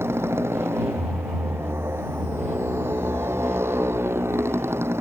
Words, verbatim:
(no speech)